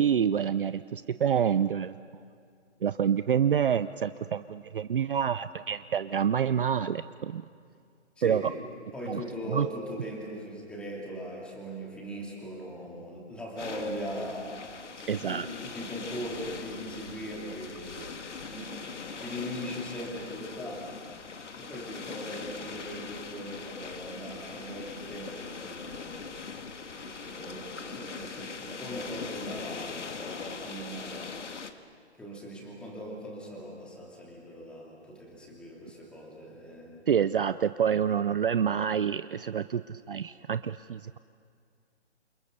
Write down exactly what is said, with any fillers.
guadagnare il tuo stipendio, la tua indipendenza, il tuo tempo indeterminato, niente andrà mai male, insomma. Sì, però poi tutto, no? tutto dentro si sgretola, i sogni finiscono, la voglia esatto. di comporre, di seguirlo, finisce sempre questa che uno si dice quando, quando sarò abbastanza libero da poter inseguire queste cose. Eh. Sì, esatto, e poi uno non lo è mai, e soprattutto sai, anche il fisico